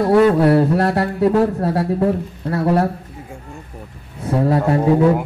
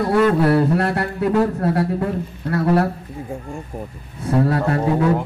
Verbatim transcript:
Oh, eh, selatan timur, selatan timur, anak kolak. Selatan timur.